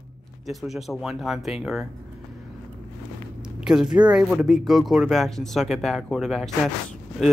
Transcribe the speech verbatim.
this was just a one-time thing, or because if you're able to beat good quarterbacks and suck at bad quarterbacks, that's